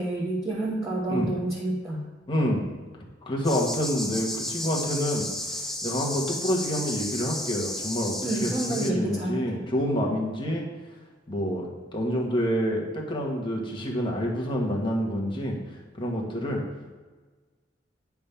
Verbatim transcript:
얘기하니까 나 응. 너무 재밌다. 응. 그래서 아무튼 내 그 친구한테는 내가 한번 똑부러지게 한번 얘기를 할게요. 정말 어떻게 생각했는지, 좋은 마음인지, 뭐 어느 정도의 백그라운드 지식은 알고선 만나는 건지 그런 것들을